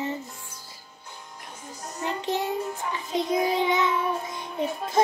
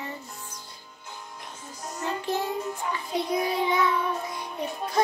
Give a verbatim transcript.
Seconds, I figure it out. It